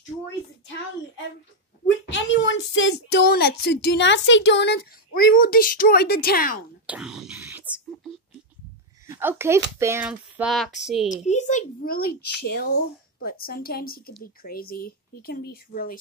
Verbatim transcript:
destroys the town when anyone says donuts. So do not say donuts or you will destroy the town. Donuts. Okay, Phantom Foxy. He's like really chill, but sometimes he can be crazy. He can be really